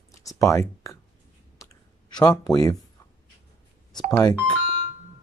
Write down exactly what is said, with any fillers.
spike, sharp wave, spike,